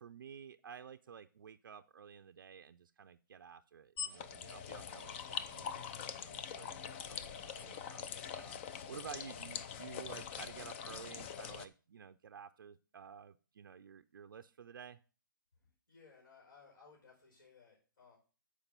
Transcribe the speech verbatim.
For me, I like to, like, wake up early in the day and just kinda get after it, you know what I mean? I'll be What about you? Do you do you, like, try to get up early and kinda, like, you know, get after, uh, you know, your your list for the day? Yeah, and I I I would definitely say that, um